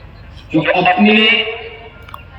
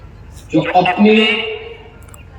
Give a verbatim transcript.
जो अपने